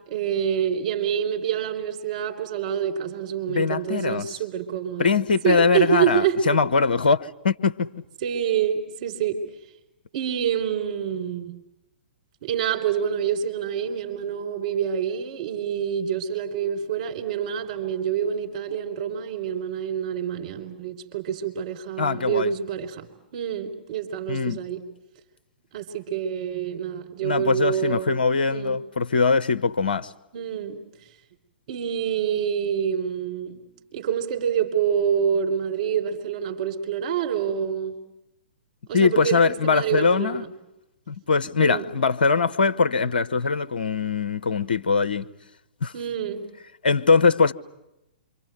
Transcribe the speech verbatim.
eh, y a mí me pillaba la universidad pues al lado de casa en su momento, entonces es Vinateros. súper cómodo. Príncipe de Sí, Vergara. Sí, me acuerdo, jo. sí, sí, sí. Y, mm, y nada, pues bueno, ellos siguen ahí, mi hermano vive ahí y yo soy la que vive fuera y mi hermana también. Yo vivo en Italia, en Roma y mi hermana en Alemania, en Múnich, porque su pareja, Ah, qué vive guay. con su pareja. Mm, y están los dos Mm. ahí. Así que nada, yo Nah, pues yo sí me fui vuelvo. moviendo mm, por ciudades y poco más. mm. Y, mm, ¿y cómo es que te dio por Madrid, Barcelona? ¿Por explorar o...? O sea, Sí, ¿por pues qué a ver, dijiste Madrid, Barcelona, Barcelona? pues mira, Mm, Barcelona fue porque en plan estuve saliendo con un, con un tipo de allí. mm, Entonces, pues